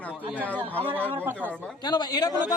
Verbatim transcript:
কেন ভাই এটা কোনো